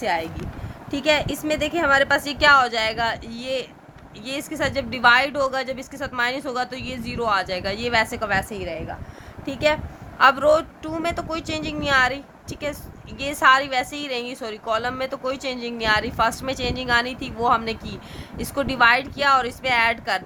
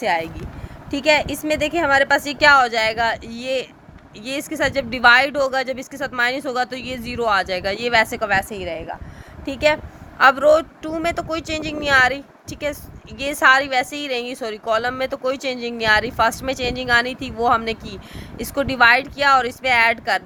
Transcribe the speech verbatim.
से आएगी, ठीक है। इसमें देखिए हमारे पास ये क्या हो जाएगा, ये ये इसके साथ जब डिवाइड होगा, जब इसके साथ माइनस होगा तो ये ज़ीरो आ जाएगा, ये वैसे का वैसे ही रहेगा, ठीक है। अब रो टू में तो कोई चेंजिंग नहीं आ रही, ठीक है, ये सारी वैसे ही रहेंगी, सॉरी कॉलम में तो कोई चेंजिंग नहीं आ रही। फर्स्ट में चेंजिंग आनी थी वो हमने की, इसको डिवाइड किया और इसमें ऐड कर